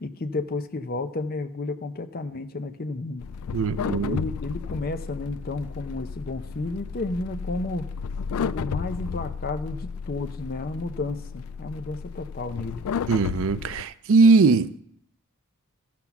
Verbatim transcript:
e que depois que volta mergulha completamente naquele mundo. Uhum. Ele, ele começa, né, então, como esse bom filho e termina como o mais implacável de todos, né? É uma mudança, é uma mudança total nele. Uhum. E